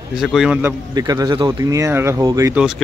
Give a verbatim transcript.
इसे कोई मतलब दिक्कत वैसे तो होती नहीं है, अगर हो गई तो उसके